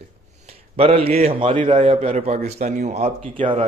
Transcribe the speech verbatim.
बहरहाल ये हमारी राय है प्यारे पाकिस्तानियों, आपकी क्या राय?